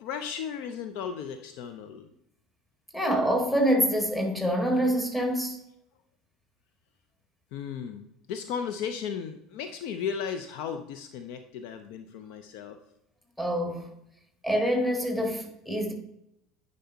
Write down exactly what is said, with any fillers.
Pressure isn't always external. Yeah, often it's this internal resistance. Hmm. This conversation makes me realize how disconnected I've been from myself. Oh, awareness is the f- is